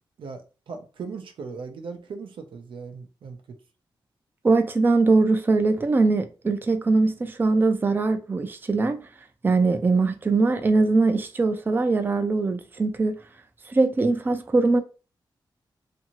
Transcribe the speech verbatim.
Ya ta, kömür çıkarıyorlar. Gider kömür satarız yani en kötüsü. O açıdan doğru söyledin. Hani ülke ekonomisinde şu anda zarar bu işçiler. Yani e, mahkumlar en azından işçi olsalar yararlı olurdu. Çünkü sürekli infaz koruma